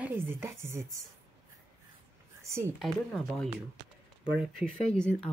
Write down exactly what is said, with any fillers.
That is it. That is it. See, I don't know about you, but I prefer using